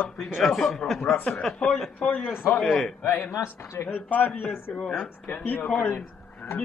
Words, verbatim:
Pictures from Russell. Four, four years ago. Hey. Well, you must check. Hey, five years ago. Yeah? Bitcoin.